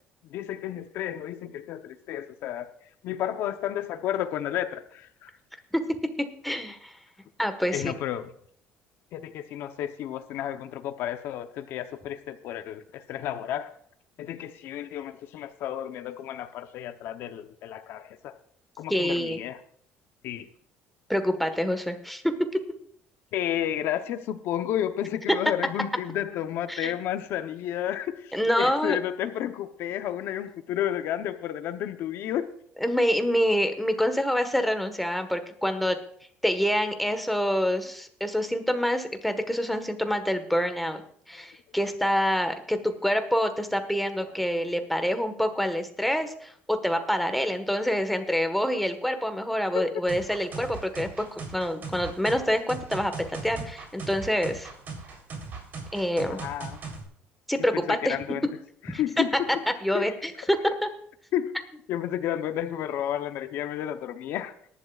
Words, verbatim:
Dice que es estrés, no dice que sea tristeza. O sea, mi párpado está en desacuerdo con la letra. Ah, pues eh, sí. No, pero fíjate que sí, no sé si vos tenés algún truco para eso, tú que ya sufriste por el estrés laboral. Fíjate que sí, últimamente se me ha estado durmiendo como en la parte de atrás del, de la cabeza. Como que me sí. Preocupate, José. Eh, gracias, supongo. Yo pensé que iba a dar algún tip de tomate, manzanilla. No. Este, no te preocupes, aún hay un futuro grande por delante en tu vida. Mi, mi, mi consejo va a ser renunciar, porque cuando te llegan esos, esos síntomas, fíjate que esos son síntomas del burnout, que, está, que tu cuerpo te está pidiendo que le pares un poco al estrés o te va a parar él. Entonces, entre vos y el cuerpo, mejor obedecerle el cuerpo, porque después, cuando, cuando menos te des cuenta, te vas a petatear. Entonces, eh, ah, sí, preocupate. Yo ve. Yo pensé que eran duendes que me robaban la energía en vez de la dormía.